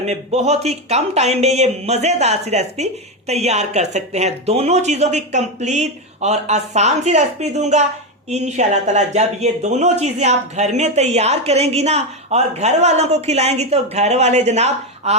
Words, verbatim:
में बहुत ही कम टाइम में ये मजेदार सी रेसिपी तैयार कर सकते हैं। दोनों चीजों की कंप्लीट और आसान सी रेसिपी दूंगा इंशाल्लाह ताला। जब ये दोनों चीजें आप घर में तैयार करेंगी ना और घर वालों को खिलाएंगी तो घर वाले जनाब